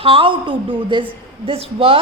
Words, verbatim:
how to do this this work